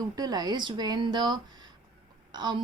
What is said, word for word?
utilized when the um,